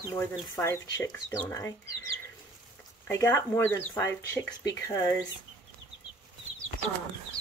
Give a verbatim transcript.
more than five chicks, don't I? I got more than five chicks because um,